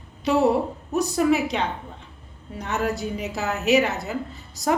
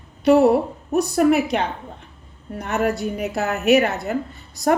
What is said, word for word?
तो उस समय क्या हुआ? नारद जी ने कहा, हे राजन, सब